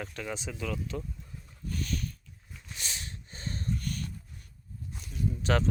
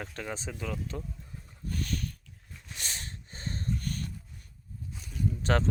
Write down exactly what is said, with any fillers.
একটা গাছের দূরত্ব, যার